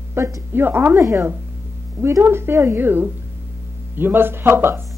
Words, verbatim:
But you're on the hill. We don't fear you. You must help us.